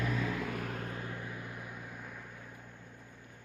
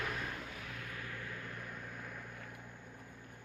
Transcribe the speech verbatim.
(no speech)